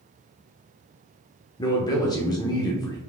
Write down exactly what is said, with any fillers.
No ability was needed for you.